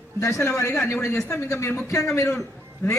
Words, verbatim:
దశల వారీగా అన్ని కూడా చేస్తాం. ఇంకా మీరు ముఖ్యంగా మీరు